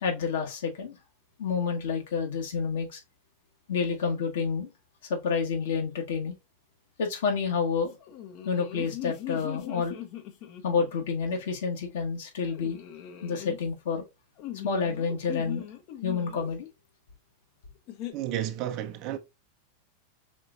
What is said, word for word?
at the last second. Moment like uh, this, you know, makes daily computing surprisingly entertaining. It's funny how uh, you know place that uh, all about routine and efficiency can still be the setting for small adventure and human comedy. Yes, perfect. And